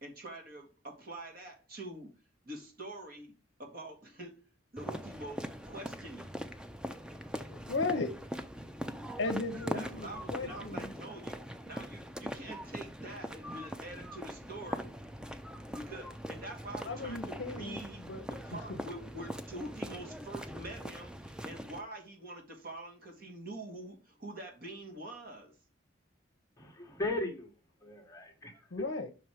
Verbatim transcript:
and try to apply that to the story about the most question. Right. And then, and I'm like, no, you, now you, you can't take that and just add it to the story. Because, and that's why I'm trying to read where, where Timos first met him and why he wanted to follow him, because he knew who, who that being was. Very knew. Right. Right.